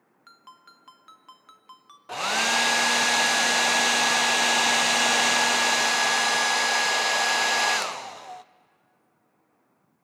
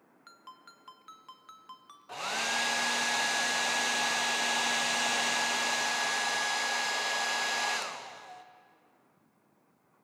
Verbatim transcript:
(no speech)